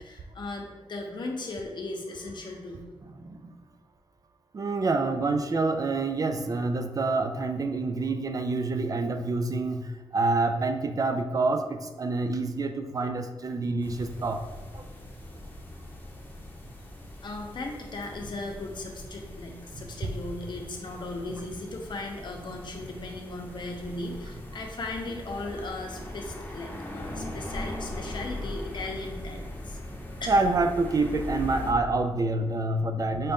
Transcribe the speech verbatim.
Uh, the grunt shell is essential too. Mm, yeah, guanciale, uh, yes, uh, that's the authentic ingredient. I usually end up using uh, pancetta because it's an, uh, easier to find a still delicious thought. Uh, pancetta is a good substitute. Like substitute, it's not always easy to find a consume depending on where you live. I find it all uh, spec- like uh, special specialty Italian types. I'll have to keep it and my eye out there uh, for that.